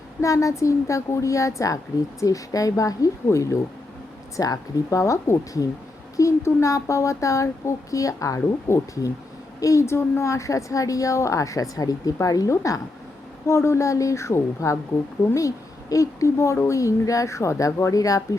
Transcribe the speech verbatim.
নানা চিন্তা করিয়া চাকরির চেষ্টায় বাহির হইল। চাকরি পাওয়া কঠিন, কিন্তু না পাওয়া তার পক্ষে আরও কঠিন। এই জন্য আশা ছাড়িয়াও আশা ছাড়িতে পারিল না। হরলালের সৌভাগ্যক্রমে একটি বড় ইংরাজ সদাগরের আপিস